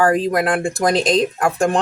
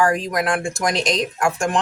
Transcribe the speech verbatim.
Are you went on the twenty-eighth of the month?